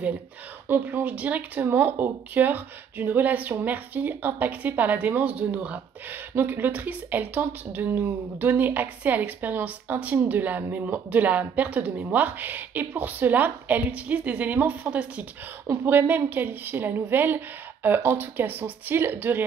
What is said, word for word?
On plonge directement au cœur d'une relation mère-fille impactée par la démence de Nora. Donc l'autrice, elle tente de nous donner accès à l'expérience intime de la, de la perte de mémoire et pour cela, elle utilise des éléments fantastiques. On pourrait même qualifier la nouvelle, euh, en tout cas son style, de réalité.